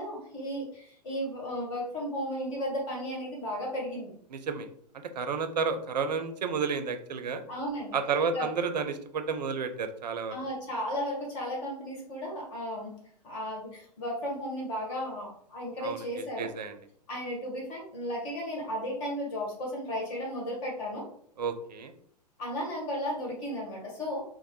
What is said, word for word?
ఈ ఈ ఆహ్, వర్క్ ఫ్రమ్ హోమ్ ఇంటి వద్ద పని అనేది బాగా పెరిగింది. నిజమే. అంటే కరోనా తర కరోనా నుంచే మొదలైంది యాక్చువల్‌గా. అవునండి. ఆ తర్వాత ఇంకా అందరూ దాన్ని ఇష్టపడడం మొదలుపెట్టారు చాలా ఆ! వరకు. చాలా వరకు చాలా కంపెనీస్ కూడా ఆహ్, ఆహ్, వర్క్ ఫ్రమ్ హోమ్‌ని బాగా ఎంకరేజ్ అవును. చే చేశారు. చేశాయండి. అండ్ టు బి ఫ్రాంక్ లక్కీగా నేను అదే టైమ్‌లో జాబ్స్ కోసం ట్రై చేయడం మొదలుపెట్టాను. ఓకే. అలా నాకలా దొరికిందనమాట. సో